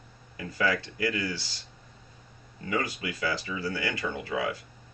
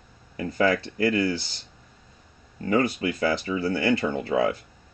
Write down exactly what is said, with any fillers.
In fact, it is noticeably faster than the internal drive.